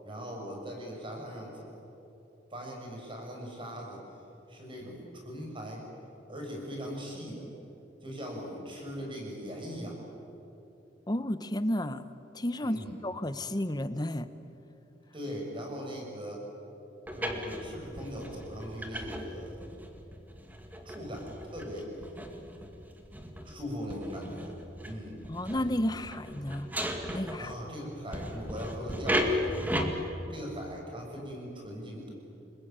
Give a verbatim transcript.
然后我在这个沙滩上走，发现这个沙滩的沙子是那种纯白，而且非常细的，就像我们吃的这个盐一样。哦，天哪，听上去就很吸引人哎。对，然后那个就是赤着双脚走上去，那个触感特别舒服那种感觉。嗯。哦，那那个海呢？那个海。啊，这个海是我要说的价值。这个海它分清纯净的，